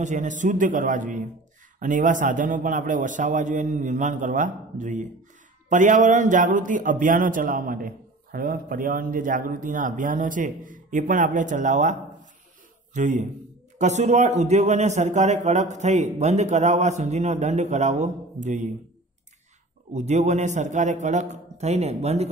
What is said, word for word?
છે એને શુદ્ધ કરવા જોઈએ અને એવા સાધનો પણ આપણે વસાવવા જોઈએ અને નિર્માણ કરવા જોઈએ. પર્યાવરણ જાગૃતિ અભિયાનો ચલાવવા માટે બરાબર પર્યાવરણ જે જાગૃતિના અભિયાનો છે એ પણ આપણે ચલાવવા જોઈએ. કસૂરવાર ઉદ્યોગોને સરકારે કડક થઈ બંધ કરાવવા સુધીનો દંડ કરાવવો જોઈએ. ઉદ્યોગોને સરકારે કડક થઈને બંધ